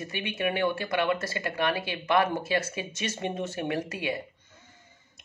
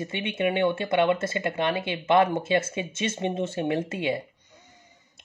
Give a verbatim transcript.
जितनी भी किरणें होती है परावर्तक से टकराने के बाद मुख्य अक्ष के जिस बिंदु से मिलती है